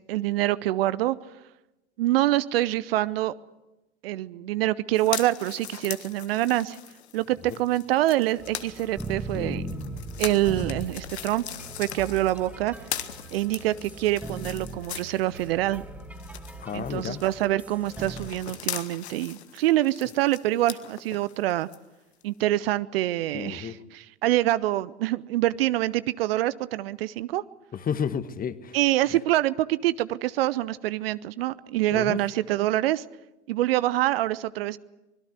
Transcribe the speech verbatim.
el dinero que guardo, no lo estoy rifando el dinero que quiero guardar, pero sí quisiera tener una ganancia. Lo que te comentaba del X R P fue el, este Trump fue que abrió la boca e indica que quiere ponerlo como reserva federal. Ah, Entonces mira. vas a ver cómo está subiendo últimamente. Y sí, lo he visto estable, pero igual ha sido otra interesante. Uh-huh. Ha llegado a invertir noventa y pico dólares, ponte noventa y cinco. Sí. Y así, claro, un poquitito, porque todos son experimentos, ¿no? Y llega uh-huh. a ganar siete dólares y volvió a bajar, ahora está otra vez